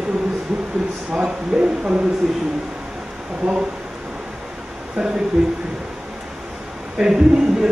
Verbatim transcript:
So this book will start many conversations about such a great figure. And being here